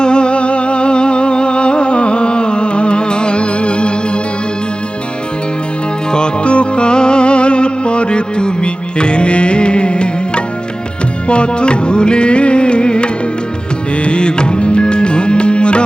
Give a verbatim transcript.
কতকাল পরে তুমি এলে পথ ভুলে এই ঘুম